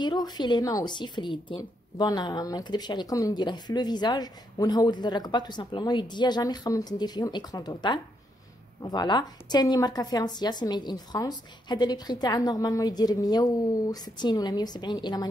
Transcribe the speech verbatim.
نديروه في لي مان اوسي في اليدين. بون ما نكذبش عليكم نديره في لو فيزاج ونهود للركبه تو سامبلومون. يديا جامي خممت ندير فيهم ايكرون توتال. فوالا ثاني ماركه فرنسيه سي ميد ان فرانس. هذا لو بري تاعها نورمالمون يدير مية وستين ولا مية وسبعين الى